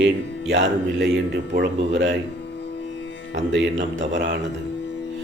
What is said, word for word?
ஏன் யாரும் இல்லை என்று புலம்புகிறாய்? அந்த எண்ணம் தவறானது.